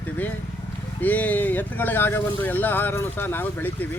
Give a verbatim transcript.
ಈ ಎತ್ತುಗಳಿಗಾಗ ಒಂದು ಎಲ್ಲ ಆಹಾರನೂ ಸಹ ನಾವು ಬೆಳಿತೀವಿ.